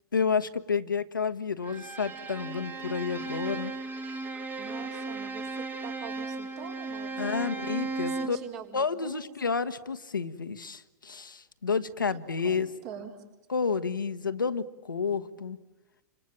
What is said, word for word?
Eu acho que eu peguei aquela virose, sabe, que tá andando por aí agora. Nossa, amiga, você tá com algum Ah, sintoma? amiga, tô Sentindo alguma todos os coisa? piores possíveis. Dor de cabeça, Eita. coriza, dor no corpo.